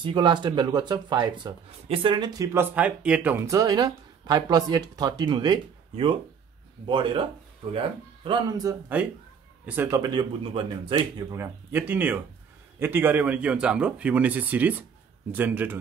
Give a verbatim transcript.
सी को last time value कति छ फाइभ छ यसरी नै थ्री प्लस फाइभ एट हुन्छ हैन फाइभ प्लस एट थर्टीन हुँदै यो बढेर प्रोग्राम रन हुन्छ है यसरी तपाईले यो बुझ्नु पर्ने हुन्छ है यो प्रोग्राम यति नै हो यति गर्यो भने के हुन्छ हाम्रो फिबोनाची सिरिज जेनेरेट हुन्छ।